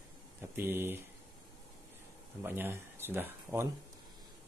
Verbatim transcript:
tapi nampaknya sudah on.